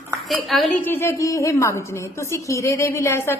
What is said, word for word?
ਤੇ ਅਗਲੀ ਚੀਜ਼ ਹੈ ਕਿ ਇਹ ਮਗਜ ਨੇ, ਤੁਸੀਂ ਖੀਰੇ ਦੇ ਵੀ ਲੈ ਸਕਦੇ